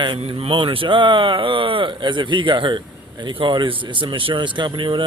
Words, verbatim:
and moaning, ah, uh, as if he got hurt. And he called his some insurance company or whatever.